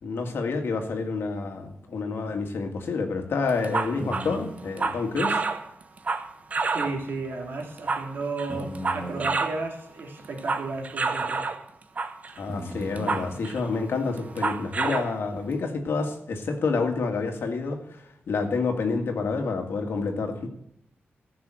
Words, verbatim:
No sabía que iba a salir una, una nueva Misión Imposible, pero está el mismo actor, eh, Tom Cruise. Sí, sí, además haciendo acrobacias espectaculares como siempre. Ah, sí, es verdad, sí, yo me encantan sus películas. Vi, la, vi casi todas, excepto la última que había salido, la tengo pendiente para ver para poder completar